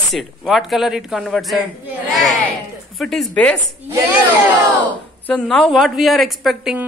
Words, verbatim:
acid, what color it converts? Red. Red. If it is base? Yellow. So now what we are expecting?